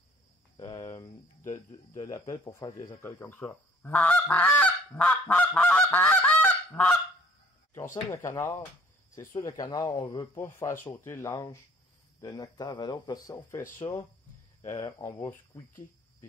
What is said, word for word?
euh, de, de, de l'appel pour faire des appels comme ça. Concernant le canard, c'est sûr, le canard, on ne veut pas faire sauter l'ange d'un octave à l'autre, parce que si on fait ça, euh, on va squeaker. Puis